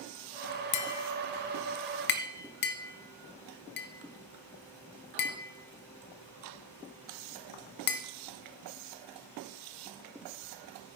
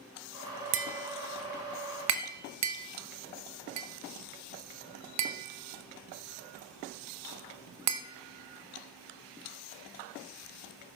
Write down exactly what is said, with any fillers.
(no speech)